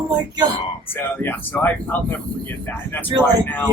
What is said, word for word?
Oh my god. So yeah, so I, I'll never forget that. And that's You're why like, now